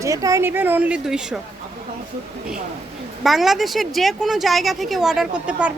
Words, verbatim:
যেটাই নেবেন অনলি দুইশো। বাংলাদেশের যে কোনো জায়গা থেকে অর্ডার করতে পারবেন।